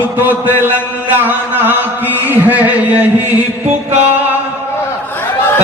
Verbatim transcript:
तो तेलंगाना की है यही पुकार।